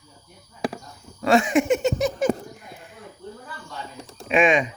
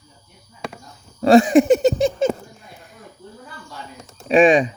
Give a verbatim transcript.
เออ